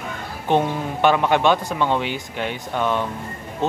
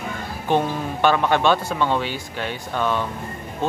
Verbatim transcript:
Kung para makabato sa mga ways guys, um,